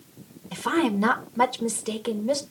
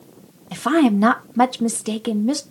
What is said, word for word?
If I am not much mistaken, Mister